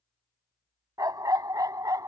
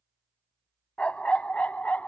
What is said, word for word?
(no speech)